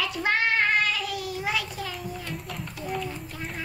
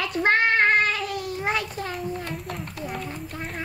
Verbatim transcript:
Bye. Bye.